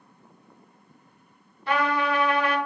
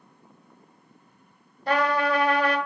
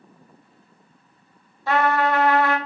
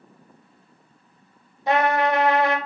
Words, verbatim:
(no speech)